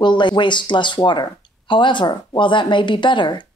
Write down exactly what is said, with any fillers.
will waste less water. However, while that may be better,